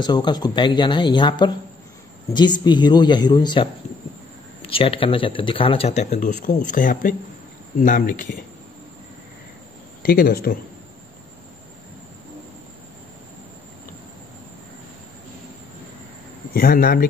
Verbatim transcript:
से होगा उसको बैक जाना है। यहाँ पर जिस भी हीरो या हीरोइन से आप चैट करना चाहते हैं, दिखाना चाहते हैं अपने दोस्त को, उसका यहाँ पे नाम लिखिए। ठीक है दोस्तों, यहाँ नाम लिख